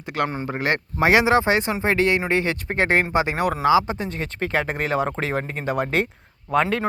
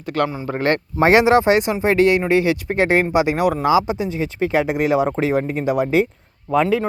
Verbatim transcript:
எடுத்துக்கலாம் நண்பர்களே. Mahindra five seven five டிஐனுடைய HP கேட்டகரின்னு பார்த்தீங்கன்னா ஒரு நாற்பத்தஞ்சு ஹெச்பி கேட்டகரியில் வரக்கூடிய வண்டிக்கு இந்த வண்டி வண்டியினுடைய